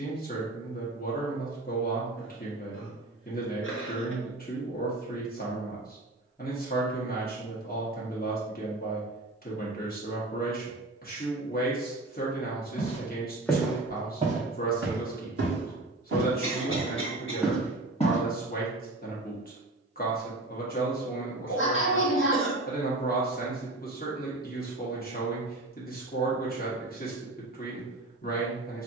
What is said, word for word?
seems certain that water must go on accumulating in the lake during the two or three summer months, and it's hard to imagine that all can be lost again by the winter's evaporation. A shoe weighs thirteen ounces against two pounds for a single ski boot, so that shoe and ankle together are less weight than a boot. Gossip of a jealous woman was I, very I don't even common, have. but in a broad sense it was certainly useful in showing the discord which had existed between Rain and his